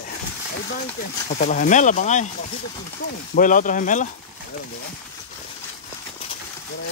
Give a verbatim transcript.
Ahí van que. Hasta las gemelas van ahí. Voy a la otra gemela.